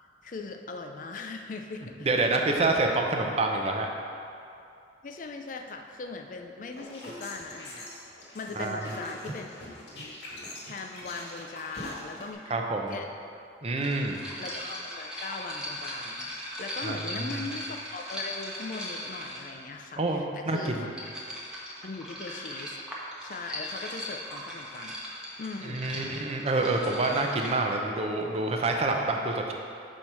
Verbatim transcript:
คืออร่อยมาก เดี๋ยวเดี๋ยวนะพิซซ่าใส่ฟองขนมปังอีกแล้วฮะไม่ใช่ไม่ใช่ค่ะคือเหมือนเป็นไม่ไม่ใช่พิซซ่านะมันจะเป็นพิซซ่าที่เป็นแฮมวางบนจานแล้วก็มีครับผมอืมแล้วก็ก้าววางบนจานแล้วก็เหมือนน้ำมันที่ตกออกอะไรข้างบนนิดหน่อยอะไรเงี้ยค่ะโอ้น่ากินมันอยู่ที่ตัวชีสใช่แล้วเขาก็จะเสิร์ฟของขนมปังอืมเออเออผมว่าน่ากินมากเลยดูดูคล้ายๆสลัดปักดูแบบ